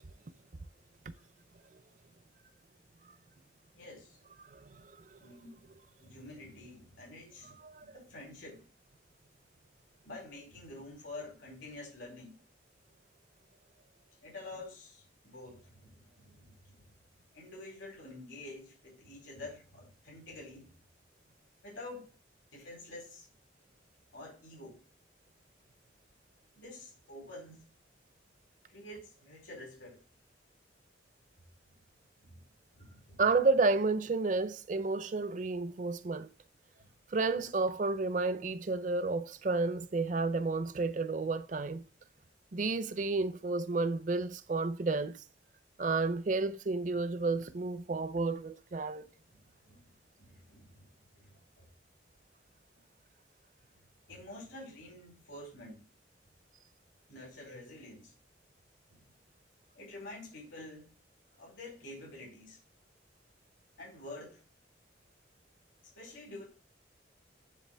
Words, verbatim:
Yes, mm, humility enrich the friendship by making room for continuous learning. It allows both individual to engage with each other authentically without defenseless or ego. This opens creates mutual respect. Another dimension is emotional reinforcement. Friends often remind each other of strengths they have demonstrated over time. These reinforcement builds confidence and helps individuals move forward with clarity. Emotional reinforcement nurture resilience. It reminds people of their capabilities and worth, especially during